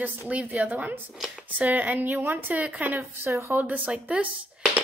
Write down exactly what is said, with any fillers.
just leave the other ones. So, and you want to kind of, so hold this like this,